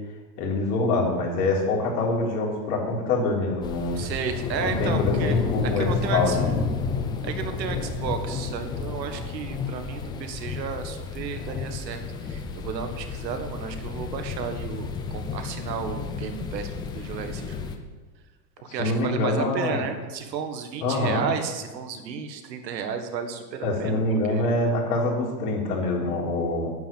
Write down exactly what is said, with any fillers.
ele isolado, mas é só o catálogo de jogos para computador mesmo, não, Sei. É, não tem, então, por porque exemplo, é que eu o não tenho X, xCloud. é que eu não tenho Xbox, sabe? Então eu acho que pra mim do P C já super daria certo. Eu vou dar uma pesquisada, mano. Acho que eu vou baixar ali o, com- assinar o Game Pass pra poder jogar esse jogo. Porque Se acho não que me vale mais a engano, pena, é. né? Se for uns vinte Aham. reais, se for uns vinte, trinta reais, vale super a É, se pena, não me engano, porque é na casa dos trinta mesmo,